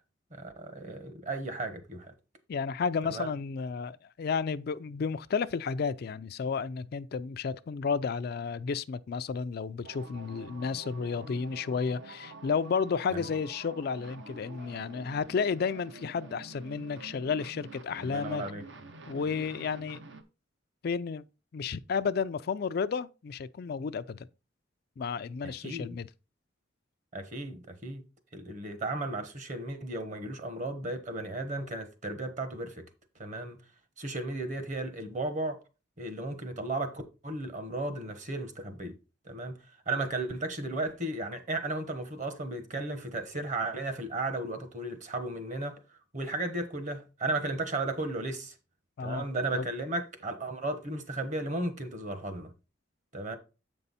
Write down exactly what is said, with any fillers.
آه، اي حاجه تجيبها لك. يعني حاجة تمام. مثلا، آه، يعني ب- بمختلف الحاجات، يعني سواء انك انت مش هتكون راضي على جسمك مثلا لو بتشوف إن الناس الرياضيين شوية، لو برضو حاجة زي ايوه، الشغل على لينكد ان، يعني هتلاقي دايما في حد احسن منك شغال في شركة الله ينور احلامك. عليك. ويعني فين، مش ابدا مفهوم الرضا مش هيكون موجود ابدا مع ادمان السوشيال اكيد، ميديا. اكيد، اكيد. اللي يتعامل مع السوشيال ميديا وما يجيلوش امراض ده يبقى بني ادم كانت التربيه بتاعته بيرفكت تمام. السوشيال ميديا ديت هي البعبع اللي ممكن يطلع لك كل الامراض النفسيه المستخبيه تمام. انا ما كلمتكش دلوقتي، يعني إيه، انا وانت المفروض اصلا بنتكلم في تاثيرها علينا في القعده والوقت الطويل اللي بتسحبه مننا والحاجات ديت كلها. انا ما كلمتكش على ده كله لسه اه، تمام. ده انا اتفضل. بكلمك على الامراض المستخبيه اللي ممكن تظهرها لنا تمام.